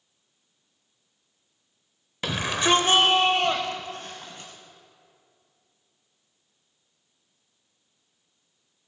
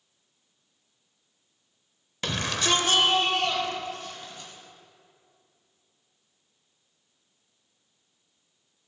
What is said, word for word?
Come on!